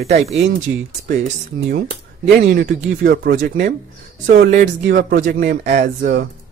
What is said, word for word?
type ng space new, then you need to give your project name. So let's give a project name as uh,